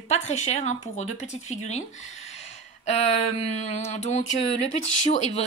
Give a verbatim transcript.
pas très cher hein, pour deux petites figurines. Euh, donc euh, le petit chiot est